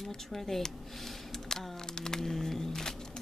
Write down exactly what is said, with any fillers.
How much were they? Um,